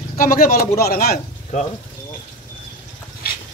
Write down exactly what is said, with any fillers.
Kamu ke bola budak dengan?